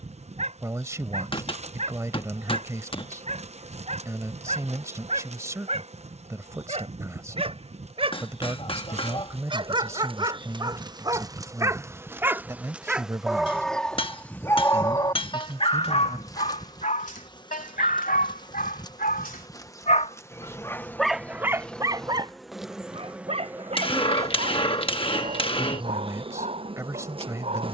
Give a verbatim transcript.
while as she watched, it glided under her casements, and at the same instant she was certain that a footstep passed, but the darkness did not permit her to distinguish any object except the flame. At length she revived, and, looking feebly up, the boy lamps, ever since I had been